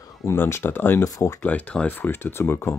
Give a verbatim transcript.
um dann statt eine Frucht gleich drei Früchte zu bekommen.